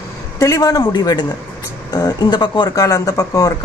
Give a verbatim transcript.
தெளிவான முடிவெடுங்க. இந்த பக்கம் ஒரு கால், அந்த பக்கம் ஒரு